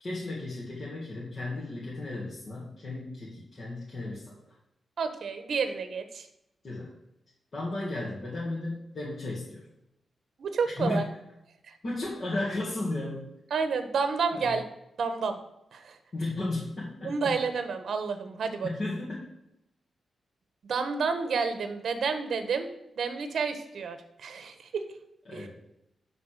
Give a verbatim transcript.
keşmekeşi kekemekelim, kendilli keten elebisine, kemik kekik, kendi kenemisinde. Okey. Diğerine geç. Güzel. Damdan geldim, beden bildim, demli çay istiyorum. Bu çok kolay. Bu çok alakasız ya. Aynen. Damdam gel. Damdam. Bunu da eğlenemem. Allah'ım. Hadi bakayım. Damdan geldim, dedem dedim, demli çay istiyor. Evet.